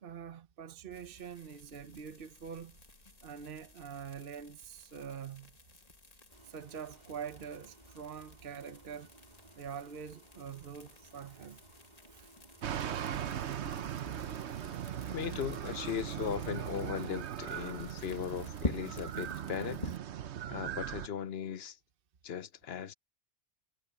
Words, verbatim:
Uh, persuasion is a beautiful and a uh, lens uh, such of quite a strong character. I always uh, root for her. Me too. Uh, She is so often overlooked in favor of Elizabeth Bennet, uh, but her journey is just as